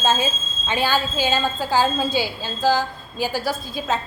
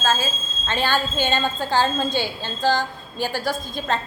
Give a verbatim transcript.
आहेत आणि आज इथे येण्यामागचं कारण म्हणजे यांचा मी आता जस्ट तिची प्रॅक्टिस